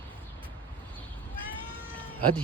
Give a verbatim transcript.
Hadi.